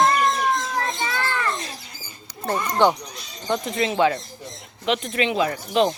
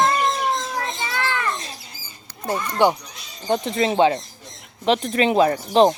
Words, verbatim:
Go, go. Go to drink water. Go to drink water. Go.